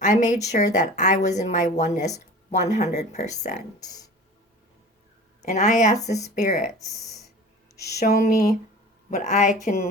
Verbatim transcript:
I made sure that I was in my oneness one hundred percent. And I asked the spirits, show me what I can